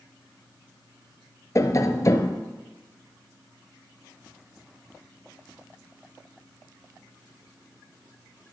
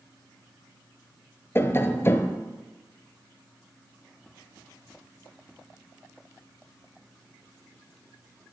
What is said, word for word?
(no speech)